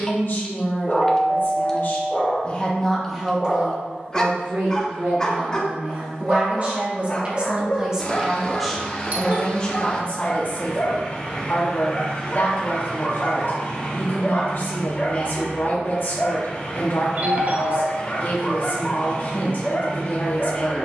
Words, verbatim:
Didn't she learn that Spanish? They had not held the our great red mountain man. The wagon shed was an excellent place for ambush, and the ranger got inside it safely. However, that left him apart. He could not perceive it unless her bright red skirt and dark blue blouse gave him a symbolic hint of the Bavarian's word.